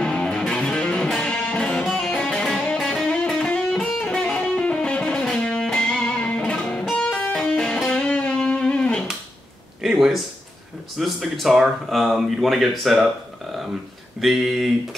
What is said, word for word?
Anyways, so this is the guitar. Um, you'd want to get it set up. Um, the